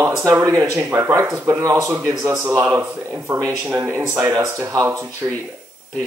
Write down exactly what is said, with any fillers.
It's not really going to change my practice, but it also gives us a lot of information and insight as to how to treat